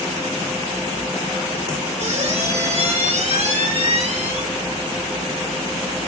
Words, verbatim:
(no speech)